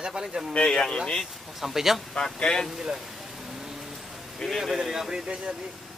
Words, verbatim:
Paling jam eh, yang ini sampai jam pakai hmm. ini, ini, ini, ini.